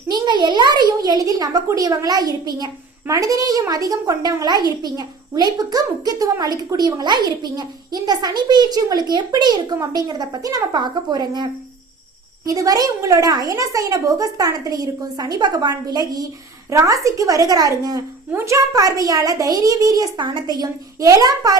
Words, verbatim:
நீங்கள் எல்லாரையும் எளிதில் நம்பக்கூடியவங்களா இருப்பீங்க. மனிதநேயம் அதிகம் கொண்டவங்களா இருப்பீங்க. உழைப்புக்கு முக்கியத்துவம் அளிக்கக்கூடியவங்களா இருப்பீங்க. இந்த சனி பயிற்சி உங்களுக்கு எப்படி இருக்கும் அப்படிங்கிறத பத்தி நம்ம பார்க்க போறோங்க. இதுவரை உங்களோட அயன சயன போகஸ்தானத்துல இருக்கும் சனி பகவான் விலகி ராசிக்கு வருகிறாருங்க. மூன்றாம் பார்வையால தைரிய வீரிய ஸ்தானத்தையும் ஏழாம் பார்வை